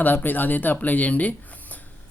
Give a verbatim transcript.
అది అప్లై అదైతే అప్లై చేయండి.